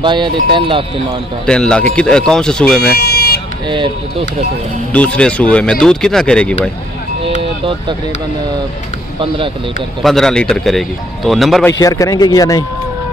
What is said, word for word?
भाई ये तीन लाख की अमाउंट है। तीन लाख है। कौन से सूबे में? ए, दूसरे सूबे। दूसरे सूबे में। दूध कितना करेगी भाई? दूध तकरीबन पंद्रह लीटर पंद्रह लीटर करेगी। तो नंबर भाई शेयर करेंगे कि या नहीं?